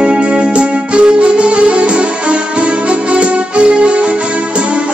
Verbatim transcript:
(no speech)